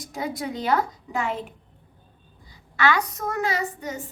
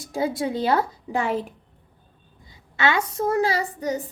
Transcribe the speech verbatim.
Sister Julia died. As soon as this